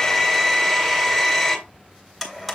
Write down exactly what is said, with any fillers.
(no speech)